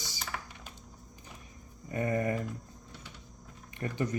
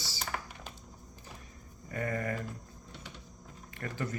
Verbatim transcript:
And get the